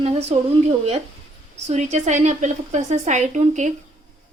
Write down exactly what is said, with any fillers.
असं सोडून घेऊयात. सुरीच्या साहाय्याने आपल्याला फक्त असं साईडून केक